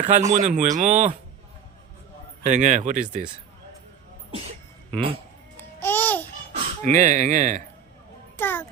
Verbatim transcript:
Khan mo na muhe mo. Hey, nge, what is this? Hmm? Nge, nge.